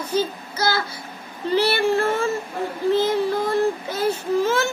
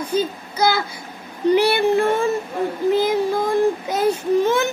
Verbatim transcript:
Sitka, Memnun, Memnun, Peşmun.